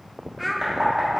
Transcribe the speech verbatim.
Ow.